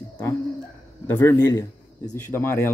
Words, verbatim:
tá? Da vermelha, existe da amarela.